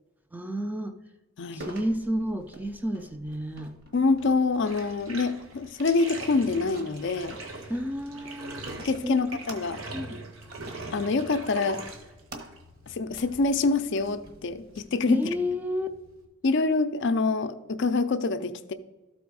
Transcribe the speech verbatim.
ああ、あ、綺麗そう、綺麗そうですね。本当、あのね、それでいて混んでないので、ああ、受付の方が、あの、よかったらす説明しますよって言ってくれて、ええ、いろいろ、あの、伺うことができて、